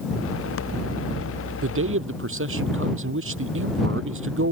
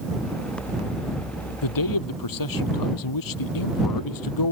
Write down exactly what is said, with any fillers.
The day of the procession comes in which the emperor is to go